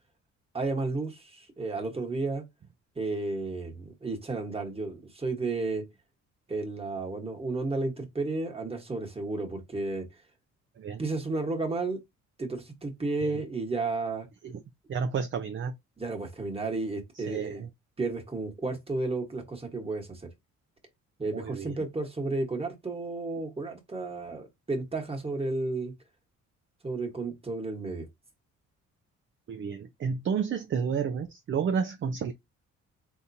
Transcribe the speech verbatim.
haya más luz eh, al otro día eh, y echar a andar. Yo soy de, eh, la, bueno, uno anda a la intemperie, andar sobre seguro, porque Muy bien. pisas una roca mal, te torciste el pie Sí. y ya, Y ya no puedes caminar. ya no puedes caminar y eh, Sí, eh, pierdes como un cuarto de lo- las cosas que puedes hacer. Eh, muy mejor siempre bien. actuar sobre, con harto, con harta ventaja sobre el, sobre, con- sobre el medio. Muy bien. Entonces te duermes, logras conciliar